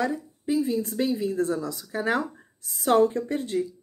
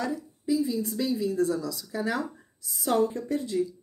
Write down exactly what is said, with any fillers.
Bem-vindos, bem-vindas ao nosso canal Só o que eu perdi.